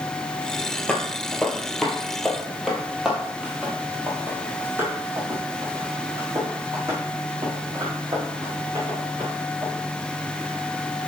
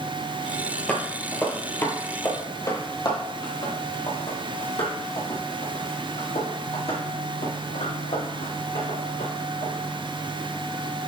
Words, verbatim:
(no speech)